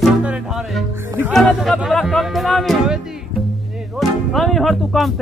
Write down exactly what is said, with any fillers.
Di ka na ito kapag kamte namin. Kami hartu kamte.